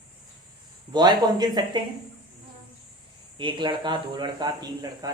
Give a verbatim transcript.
boy को हम गिन सकते हैं, एक लड़का, दो लड़का, तीन लड़का,